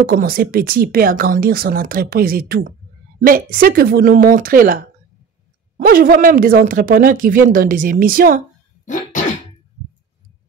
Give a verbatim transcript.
Commencer petit, il peut agrandir son entreprise et tout. Mais ce que vous nous montrez là, moi je vois même des entrepreneurs qui viennent dans des émissions.